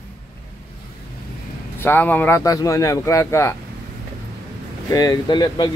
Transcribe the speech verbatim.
Sama merata semuanya, berkelakar. Oke, kita lihat bagi